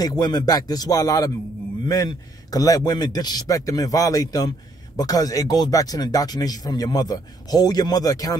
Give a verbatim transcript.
take women back. This is why a lot of men can let women disrespect them and violate them, because it goes back to the indoctrination from your mother. Hold your mother accountable.